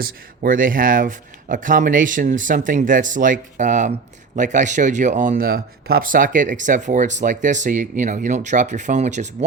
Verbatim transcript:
where they have a combination, something that's like um, like I showed you on the pop socket, except for it's like this, so you you know you don't drop your phone, which is